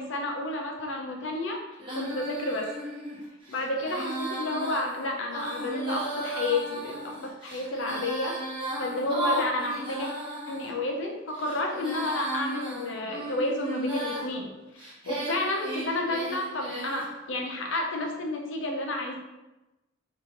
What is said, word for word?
سنة أولى مثلًا وتانية كنت باذاكر بس، بعد كده حسيت اللي هو لأ أنا بدأت أفقد حياتي، بقيت أفقد حياتي العادية، فاللي هو لأ أنا محتاجة إني أوازن، فقررت إن أنا لأ أعمل توازن ما بين الاتنين، وفعلًا في سنة تالتة طب أنا يعني حققت نفس النتيجة اللي أنا عايزاها.